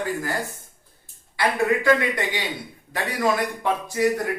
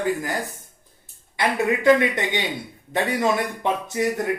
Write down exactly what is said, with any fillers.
business and returned it again. That is known as purchase return.